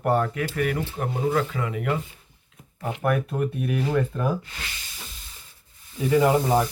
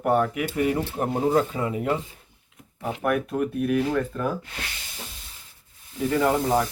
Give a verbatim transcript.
ਪਾ ਕੇ ਫਿਰ ਇਹਨੂੰ ਕੰਮ ਨੂੰ ਰੱਖਣਾ ਨਹੀਂਗਾ। ਆਪਾਂ ਇੱਥੋਂ ਤੀਰੇ ਨੂੰ ਇਸ ਤਰ੍ਹਾਂ ਇਹਦੇ ਨਾਲ ਮਿਲਾ